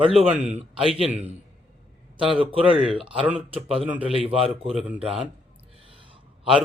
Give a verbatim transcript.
வள்ளுவன் ஐயன் தனது குறள் அறுநூற்று பதினொன்றில் இவ்வாறு கூறுகின்றான்.